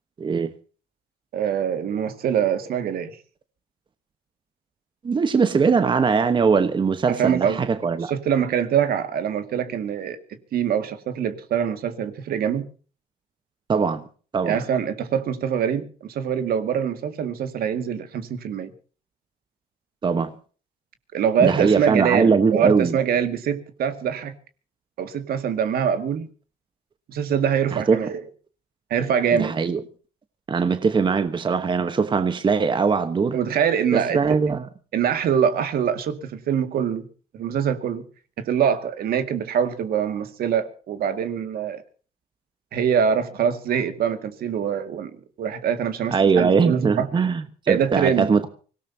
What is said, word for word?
إيه. آه الممثلة اسمها جلال. ماشي، بس بعيدا عنها يعني، هو المسلسل افهمك قصدي. ضحكك ولا لا؟ شفت لما كلمت لك ع- لما قلت لك ان التيم او الشخصيات اللي بتختار المسلسل بتفرق جامد. طبعا يعني طبعا. مثلا انت اخترت مصطفى غريب، مصطفى غريب لو بره المسلسل المسلسل هينزل خمسين في المية. طبعا. لو ده غيرت حقيقة اسماء فعلا، عيل جلال، لو لذيذ غيرت قوي. اسماء جلال بست بتعرف تضحك، او ست مثلا دمها مقبول، المسلسل ده هيرفع كمان، هتفرق. هيرفع ده جامد. حقيقة. انا متفق معاك بصراحة، يعني انا بشوفها مش لايقة قوي على انت الدور. متخيل ان بس هي. ان احلى احلى شوت في الفيلم كله، في المسلسل كله، كانت اللقطه ان هي كانت بتحاول تبقى ممثله، وبعدين هي عرفت خلاص زهقت بقى من التمثيل و... و... وراحت قالت انا مش همثل ايوه تاني في ايوه. المسلسل بتاعها. هي ده كانت كانت الترند.